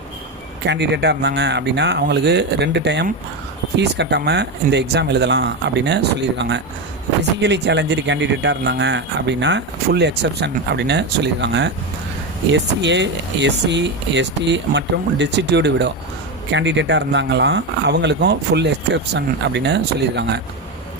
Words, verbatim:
கேண்டிடேட்டாக இருந்தாங்க அப்படின்னா அவங்களுக்கு ரெண்டு டைம் ஃபீஸ் கட்டாமல் இந்த எக்ஸாம் எழுதலாம் அப்படின்னு சொல்லியிருக்காங்க. ஃபிசிக்கலி சேலஞ்சு கேண்டிடேட்டாக இருந்தாங்க அப்படின்னா ஃபுல் எக்ஸப்ஷன் அப்படின்னு சொல்லியிருக்காங்க. எஸ்சிஏ எஸ்சி எஸ்டி மற்றும் டிஸ்ட்ரிபியூட் விடோ கேண்டிடேட்டாக இருந்தாங்களாம், அவங்களுக்கும் ஃபுல் எக்ஸப்ஷன் அப்படின்னு சொல்லியிருக்காங்க.